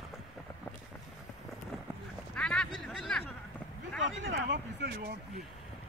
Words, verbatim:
Now, now, feel it, feel it. You can't feel it. I'm up to say you won't play.